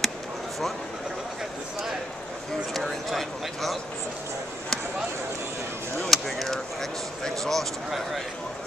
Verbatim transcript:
front. Huge air intake on the top. Really big air ex exhaust.